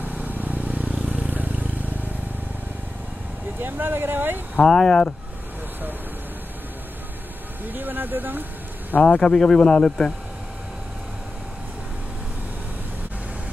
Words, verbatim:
ये कैमरा लग रहा है भाई? हाँ यार, वीडियो बनाते हो तुम? हाँ, कभी कभी बना लेते हैं।